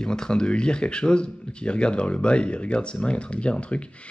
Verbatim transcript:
Il est en train de lire quelque chose, donc il regarde vers le bas, il regarde ses mains, il est en train de lire un truc.